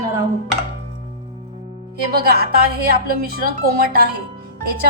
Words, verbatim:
आहोत. हे बघा, आता हे आपलं मिश्रण कोमट आहे. याच्या